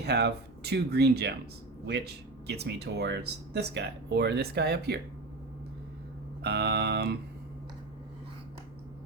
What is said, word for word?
We have two green gems, which gets me towards this guy, or this guy up here. Um,